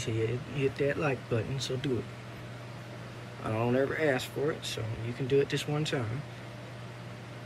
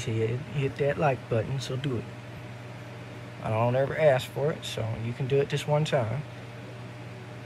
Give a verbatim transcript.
You hit that like button, so do it. I don't ever ask for it, so you can do it this one time.